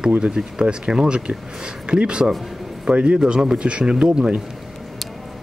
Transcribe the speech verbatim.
Будут эти китайские ножики. Клипса, по идее, должна быть очень удобной.